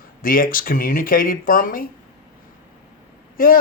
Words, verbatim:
The excommunicated from me? Yeah,